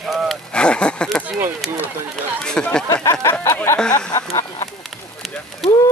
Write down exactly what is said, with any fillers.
Uh,